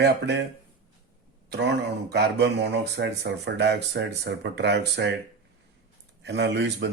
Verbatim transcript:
આપણે ત્રણ અણુ carbon monoxide, sulphur dioxide, sulphur trioxide, એના લुईस